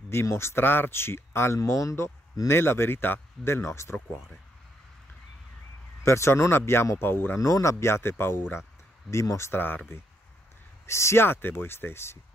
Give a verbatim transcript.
di mostrarci al mondo nella verità del nostro cuore. Perciò non abbiamo paura, non abbiate paura di mostrarvi. Siate voi stessi,